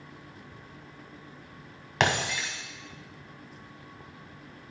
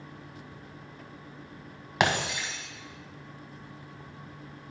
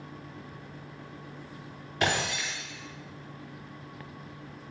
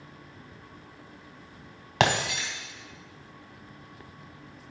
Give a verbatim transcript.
(no speech)